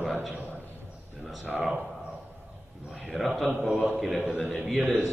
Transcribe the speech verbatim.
راځي د نصاراو نو هرقل په وخت کې لکه د نبی علیه